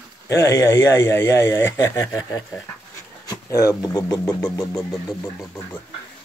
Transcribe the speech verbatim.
Ay, ay, ay, ay, ay, ay.